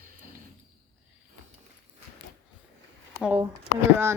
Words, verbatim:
Oh, run.